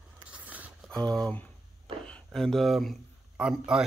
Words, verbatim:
Um, and um, I'm, I